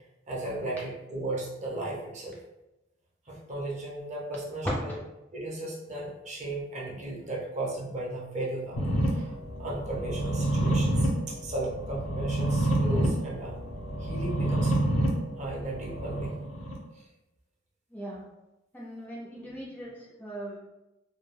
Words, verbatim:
as a gratitude towards the life itself. Acknowledging the personal struggle reduces the shame and guilt that caused by the failure of unconditional situations. Self-compassion grows and uh, healing becomes uh, in a deeper way. Yeah. And when individuals uh,